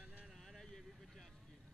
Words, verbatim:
आ रहा है ये भी पचास की।